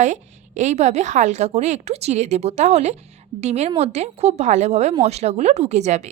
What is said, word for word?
এইভাবে হালকা করে একটু চিড়ে দেব, তাহলে ডিমের মধ্যে খুব ভালোভাবে মশলাগুলো ঢুকে যাবে।